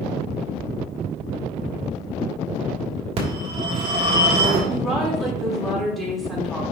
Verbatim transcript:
Ride like those latter-day Centaurs.